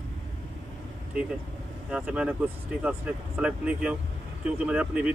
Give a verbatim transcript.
ठीक है। यहाँ से मैंने कुछ स्टिकर सेलेक्ट नहीं किया क्योंकि मैंने अपनी